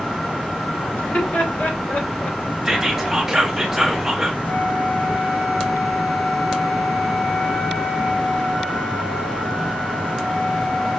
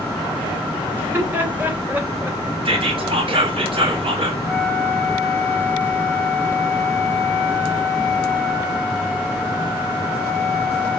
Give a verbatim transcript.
Delete Marco Little Marco.